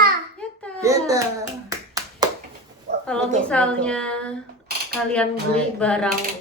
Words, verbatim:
Kalau misalnya kalian beli barang